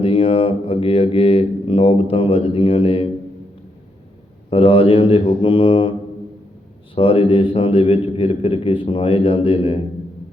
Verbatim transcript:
ਦੀਆਂ ਅੱਗੇ ਅੱਗੇ ਨੌਬਤਾਂ ਵੱਜਦੀਆਂ ਨੇ। ਰਾਜਿਆਂ ਦੇ ਹੁਕਮ ਸਾਰੇ ਦੇਸ਼ਾਂ ਦੇ ਵਿੱਚ ਫਿਰ ਫਿਰ ਕੇ ਸੁਣਾਏ ਜਾਂਦੇ ਨੇ।